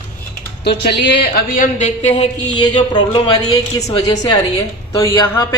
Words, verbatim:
तो चलिए अभी हम देखते हैं कि ये जो प्रॉब्लम आ रही है किस वजह से आ रही है। तो यहाँ पे